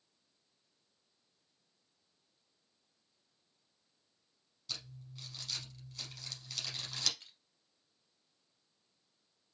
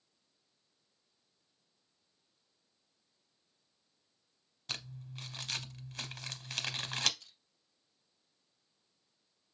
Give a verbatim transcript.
(no speech)